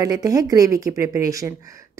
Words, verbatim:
कर लेते हैं ग्रेवी की प्रिपरेशन।